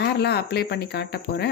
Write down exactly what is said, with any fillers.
ஹேர்லாம் apply பண்ணி காட்ட போகிறேன்.